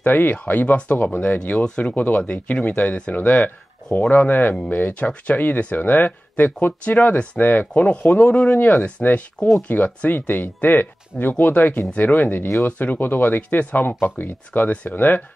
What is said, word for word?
際ハイバスとかもね、利用することができるみたいですので、これはね、めちゃくちゃいいですよね。で、こちらですね、このホノルルにはですね、飛行機がついていて、旅行代金ゼロえんで利用することができてさんぱくいつかですよね。